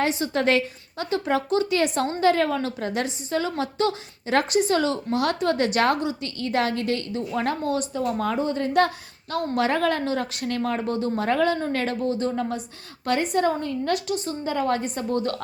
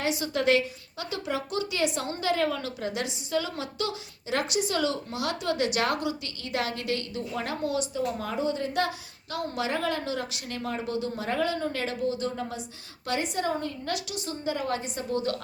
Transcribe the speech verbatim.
ಬಯಸುತ್ತದೆ ಮತ್ತು ಪ್ರಕೃತಿಯ ಸೌಂದರ್ಯವನ್ನು ಪ್ರದರ್ಶಿಸಲು ಮತ್ತು ರಕ್ಷಿಸಲು ಮಹತ್ವದ ಜಾಗೃತಿ ಇದಾಗಿದೆ. ಇದು ವನ ಮಹೋತ್ಸವ ಮಾಡುವುದರಿಂದ ನಾವು ಮರಗಳನ್ನು ರಕ್ಷಣೆ ಮಾಡಬಹುದು, ಮರಗಳನ್ನು ನೆಡಬಹುದು, ನಮ್ಮ ಪರಿಸರವನ್ನು ಇನ್ನಷ್ಟು ಸುಂದರವಾಗಿಸಬಹುದು.